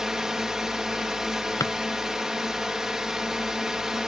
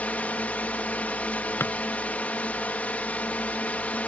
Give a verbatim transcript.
(no speech)